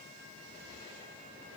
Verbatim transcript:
(no speech)